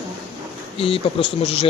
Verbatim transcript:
i po prostu możesz